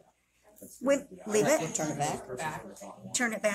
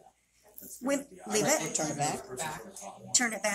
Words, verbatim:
We leave it. Turn it back. Turn it back.